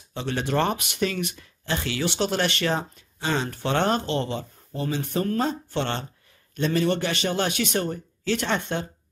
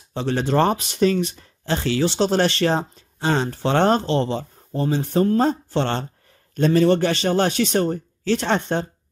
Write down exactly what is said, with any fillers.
فأقول drops things أخي يسقط الأشياء and فراغ over ومن ثم فراغ. لما يوقع الشغلات شو يسوي؟ يتعثر.